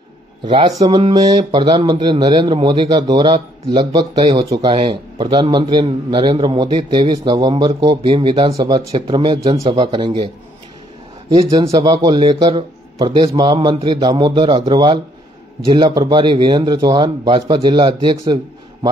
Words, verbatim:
राजसमंद में प्रधानमंत्री नरेंद्र मोदी का दौरा लगभग तय हो चुका है। प्रधानमंत्री नरेंद्र मोदी तेईस नवंबर को भीम विधानसभा क्षेत्र में जनसभा करेंगे। इस जनसभा को लेकर प्रदेश महामंत्री दामोदर अग्रवाल, जिला प्रभारी वीरेंद्र चौहान, भाजपा जिला अध्यक्ष